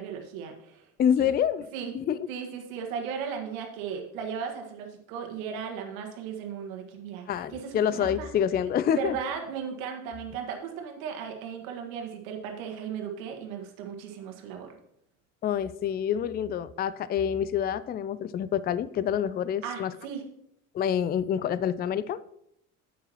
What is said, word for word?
biología. ¿En serio? Sí, sí, sí, sí, o sea, yo era la niña que la llevabas al zoológico y era la más feliz del mundo, de que mira, ah, yo lo soy, sigo siendo. ¿Verdad? Me encanta, me encanta. Justamente ahí en Colombia visité el parque de Jaime Duque y me gustó muchísimo su labor. Ay, sí, es muy lindo. Acá, en mi ciudad tenemos el zoológico de Cali, que es de los mejores, ah, más sí. en, en, en Latinoamérica.